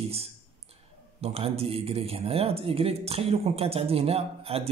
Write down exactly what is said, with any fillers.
إكس. دونك عندي إيكغيك هنايا، إيكغيك تخيلوا كون كانت عندي هنا عندي